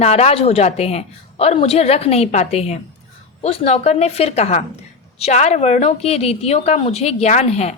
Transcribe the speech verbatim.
नाराज़ हो जाते हैं और मुझे रख नहीं पाते हैं। उस नौकर ने फिर कहा, चार वर्णों की रीतियों का मुझे ज्ञान है